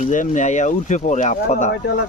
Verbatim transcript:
যেমনি আয়া উঠে পড়ে আপ পাতা